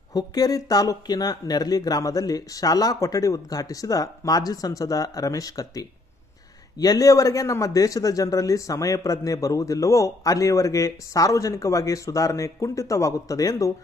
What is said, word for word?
ಹುಕ್ಕೇರಿ ತಾಲೂಕಿನ ನೆರ್ಲಿ ಗ್ರಾಮದಲ್ಲಿ ಶಾಲಾ ಕೊಠಡಿ ಉದ್ಘಾಟಿಸಿದ ಮಾಜಿ ಸಂಸದ ರಮೇಶ್ ಕತ್ತಿ. ಎಲ್ಲಿಯವರೆಗೆ ನಮ್ಮ ದೇಶದ ಜನರಲ್ಲಿ ಸಮಯ ಪ್ರಜ್ಞೆ ಬರುವುದಿಲ್ಲವೋ ಅಲ್ಲಿಯವರೆಗೆ ಸಾರ್ವಜನಿಕವಾಗಿ ಸುಧಾರಣೆ ಕುಂಠಿತವಾಗುತ್ತದೆ ಎಂದು